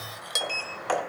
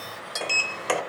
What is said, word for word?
(no speech)